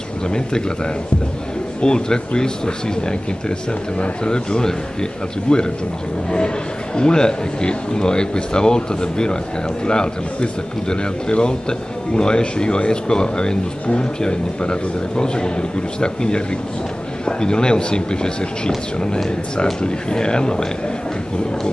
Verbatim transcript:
assolutamente eclatante. Oltre a questo Assisi è anche interessante per un'altra ragione, perché altre due ragioni secondo me. Una è che uno è questa volta davvero, anche le altre, ma questa più delle altre volte, uno esce, io esco avendo spunti, avendo imparato delle cose, con delle curiosità, quindi arricchito. Quindi non è un semplice esercizio, non è il saggio di fine anno, ma è